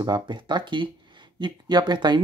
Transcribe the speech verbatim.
Você vai apertar aqui e, e apertar em